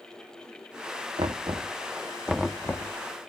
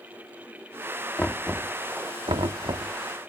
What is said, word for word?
(no speech)